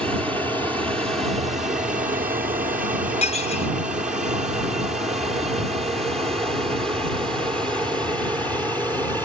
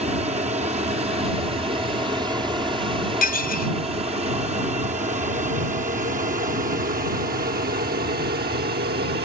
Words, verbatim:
(no speech)